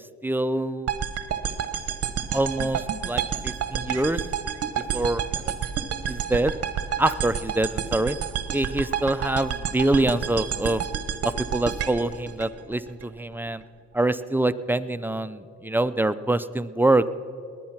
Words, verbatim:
still almost like fifteen years before his death. After his death, I'm sorry, he, he still have billions of, of of people that follow him, that listen to him, and are still like pending on you know their posting work.